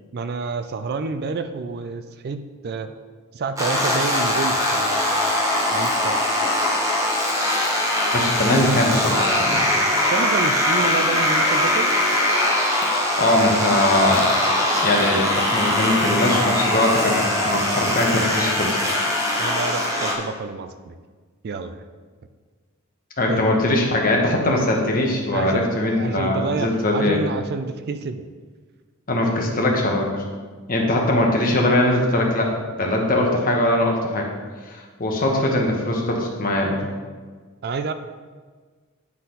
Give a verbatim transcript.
ما انا سهران امبارح وصحيت آه، الساعة تلاتة باين نزلت ما نمتش خالص. اشتغلت كام ساعة؟ مش انا كان السنين اللي انا اللي فاتت. اه ما احنا يعني احنا ما كناش في نفس الوقت، انا حرفيا كنت في الشغل. لا لا كنت بطل مصري. يلا انت ما قلتليش حاجة، انت حتى ما سألتنيش وعرفت عشان مين عشان تغير نزلت ولا عشان ايه. عشان تتحسب. انا ما فكستلكش على فكرة، يعني انت حتى ما قلتليش يلا بينا نزلت لك، لا ده لا انت قلت حاجة ولا انا قلت حاجة، وصدفة ان الفلوس خلصت معايا. انا عايز أ-